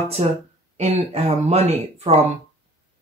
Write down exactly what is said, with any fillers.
to in uh, money from